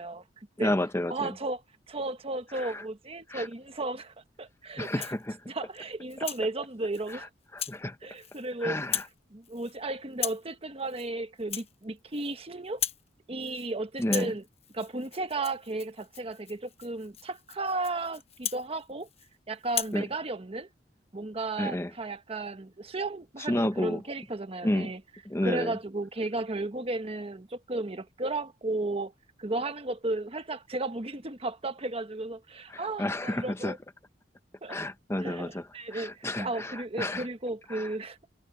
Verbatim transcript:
아 그때 맞아요, 와 맞아요. 저 저 저 저 뭐지? 저 인성 진짜 인성 레전드 이러고 그리고 뭐지? 아니 근데 어쨌든 간에 그 미 미키 십육이 네. 어쨌든 그러니까 본체가 걔 자체가 되게 쪼끔 착하기도 하고 약간 네. 매갈이 없는 뭔가 예예. 다 약간 수용하는 그런 순하고 캐릭터잖아요. 음 예. 그래 네. 가지고 걔가 결국에는 쪼끔 이렇게 끌어안고 그거 하는 것도 살짝 제가 보기엔 좀 답답해 가지고서 아 아 맞아. 이러고 맞아, 맞아. 네네. 아 그리 예 그리고 그